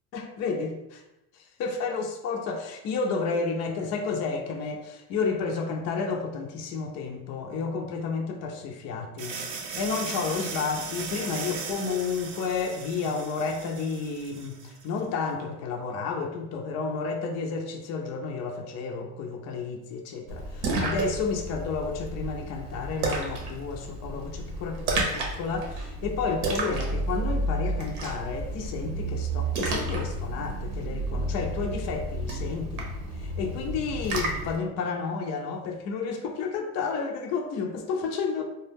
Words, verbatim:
Eh, vedi, fai lo sforzo. Io dovrei rimettere, sai cos'è che me... Io ho ripreso a cantare dopo tantissimo tempo e ho completamente perso i fiati e non c'ho lo sbatti. Prima io comunque via un'oretta di... non tanto perché lavoravo e tutto, però un'oretta di esercizio al giorno io la facevo, con i vocalizzi, eccetera. Adesso mi scaldo la voce prima di cantare, la non ho più, ho la voce piccola piccola piccola e poi il problema è che quando impari a cantare ti senti che sto, ti senti le stonate, te le riconosci, cioè i tuoi difetti li senti e quindi vado in paranoia, no? Perché non riesco più a cantare, perché dico, oddio, ma sto facendo